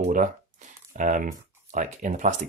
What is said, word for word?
order, um, like in the plastic